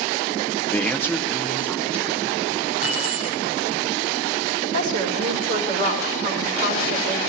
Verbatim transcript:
The answer is... As you're moving toward the rock, I will constantly